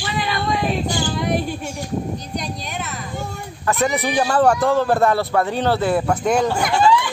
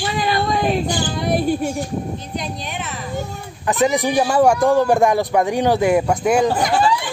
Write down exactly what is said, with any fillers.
Quinceañera. Hacerles un llamado a todos, ¿verdad? A los padrinos de pastel.